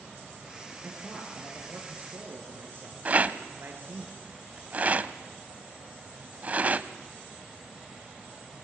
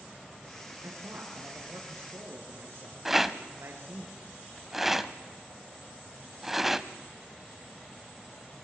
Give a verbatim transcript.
It's not, but I got more control over myself, my team.